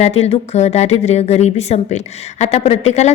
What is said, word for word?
घरातील दुःख, दारिद्र्य, गरिबी संपेल. आता प्रत्येकाला